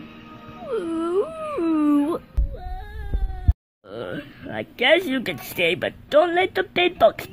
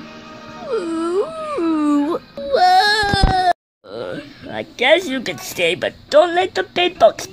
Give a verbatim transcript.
Ooh. Whoa. Uh, I guess you can stay, but don't let the bed bugs